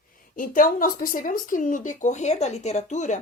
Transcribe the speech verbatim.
Então, nós percebemos que no decorrer da literatura,